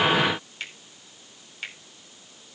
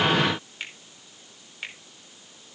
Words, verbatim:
(no speech)